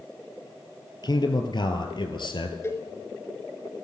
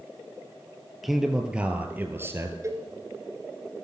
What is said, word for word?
Kingdom of God, it was said.